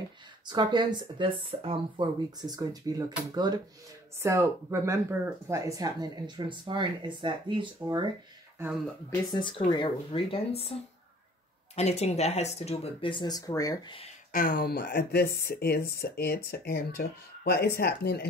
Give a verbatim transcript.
Scorpions, this um, four weeks is going to be looking good. So remember what is happening and transpiring is that these are um, business career readings. Anything that has to do with business career, um, this is it. And uh, what is happening